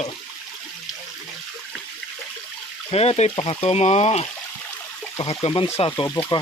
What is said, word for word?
Ito yung pakatomo. Pakatoman sa tobo ka.